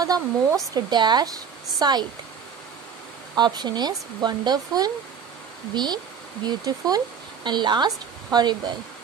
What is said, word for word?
The most dash sight. Option is wonderful, B, beautiful, and last horrible.